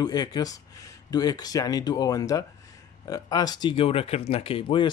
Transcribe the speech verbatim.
دو اكس دو اكس يعني دو اواندا ئاستی گەورەکردنەکەی بۆیە